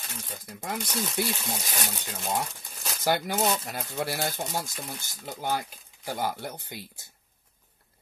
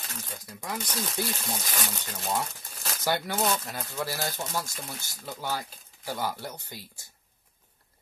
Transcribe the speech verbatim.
Interesting. But I haven't seen beef Monster Munch in a while. So open them up, and everybody knows what Monster Munch look like. They're like little feet.